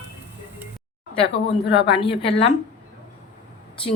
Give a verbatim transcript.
দেখো বন্ধুরা, বানিয়ে ফেললাম